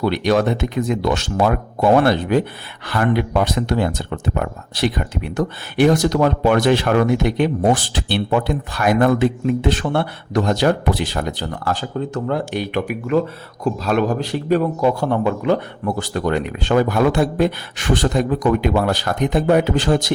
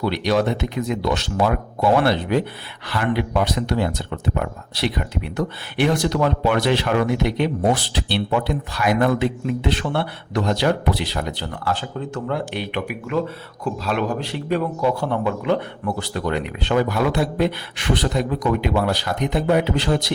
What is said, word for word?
করি, এই অধ্যায় থেকে যে দশ মার্ক কমন আসবে হান্ড্রেড পার্সেন্ট তুমি অ্যান্সার করতে পারবা শিক্ষার্থীবৃন্দ। এই হচ্ছে তোমার পর্যায় সারণী থেকে মোস্ট ইম্পর্টেন্ট ফাইনাল দিক নির্দেশনা দু হাজার পঁচিশ সালের জন্য। আশা করি তোমরা এই টপিকগুলো খুব ভালোভাবে শিখবে এবং ক খ নম্বরগুলো মুখস্থ করে নিবে। সবাই ভালো থাকবে, সুস্থ থাকবে, কোভিড বাংলার সাথেই থাকবে। আর একটা বিষয় হচ্ছে